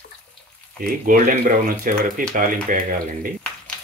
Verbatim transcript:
ఇది golden brown వచ్చే వరకు తాలింపు వేగాలండి.